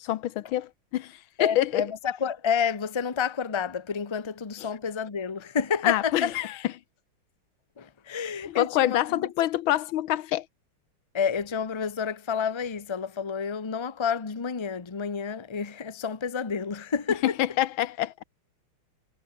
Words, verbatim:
Só um pesadelo? É, é você acor é, você não tá acordada, por enquanto é tudo só um pesadelo. Ah, vou Eu tinha uma acordar só depois do próximo café. É, eu tinha uma professora que falava isso, ela falou: "Eu não acordo de manhã, de manhã é só um pesadelo".